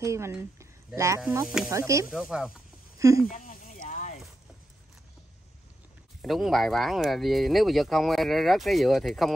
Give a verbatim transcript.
khi mình để lạc móc mình khỏi kiếm. Đúng bài bản là nếu mà giật không rớt trái dừa thì không